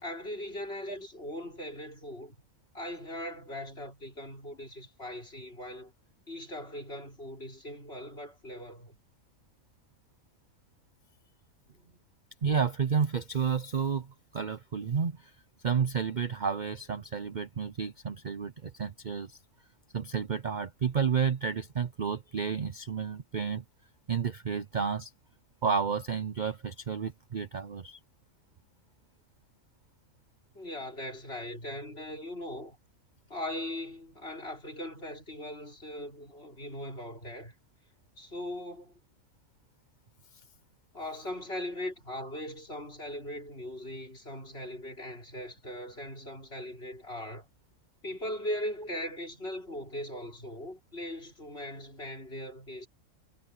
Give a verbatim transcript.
Every region has its own favorite food. I heard West African food is spicy, while East African food is simple but flavorful. Yeah, African festivals are so colorful, you know. Some celebrate harvest, some celebrate music, some celebrate essentials, some celebrate art. People wear traditional clothes, play instrument, paint in the face, dance for hours, and enjoy festival with great hours. Yeah, that's right. And uh, you know, I and African festivals, uh, you know about that. So, uh, some celebrate harvest, some celebrate music, some celebrate ancestors, and some celebrate art. People wearing traditional clothes also play instruments, paint their face.